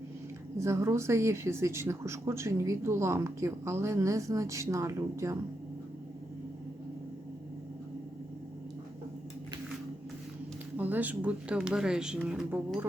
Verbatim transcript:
Загроза є фізичних ушкоджень від уламків, але незначна людям. Але ж будьте обережні, бо ворог